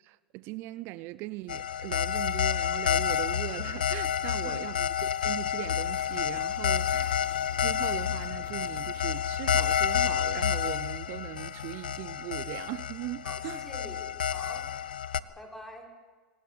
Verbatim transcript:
呃，今天感觉跟你聊了这么多，然后聊得我都饿了，那我要不就先去吃点东西，然后今后的话，那祝你就是吃好喝好，然后我们都能厨艺进步这样。好，谢谢你，好，拜拜。